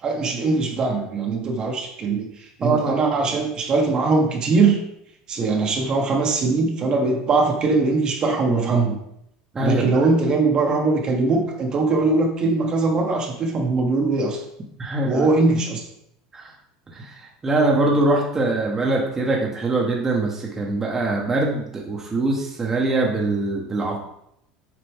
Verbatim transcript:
مش الانجليش بتاعنا يعني، انت ما بتعرفش تتكلم. اه انت انا طبعا. عشان اشتغلت معاهم كتير، س- يعني اشتغلت معاهم خمس سنين، فانا بقيت بعرف اتكلم الانجليش بتاعهم وبفهمه. ايوه. لكن لو انت جاي من بره هم بيكلموك، انت ممكن يقعد يقول لك كلمه كذا مره عشان تفهم هم بيقولوا ايه اصلا، وهو ايوه. انجليش اصلا. لا انا برضو رحت بلد كده كانت حلوة جدا، بس كان بقى برد وفلوس غالية بال... بالعبط.